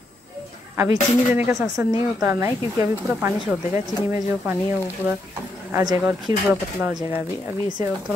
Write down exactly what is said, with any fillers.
अभी चीनी देने का साथ साथ नहीं उतारना है, क्योंकि अभी पूरा पानी छोड़ देगा। चीनी में जो पानी है वो पूरा आ जाएगा और खीर पूरा पतला हो जाएगा। अभी अभी इसे थोड़ा